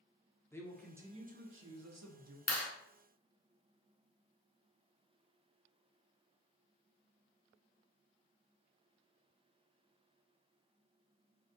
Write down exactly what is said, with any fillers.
They will continue to accuse us of doing it.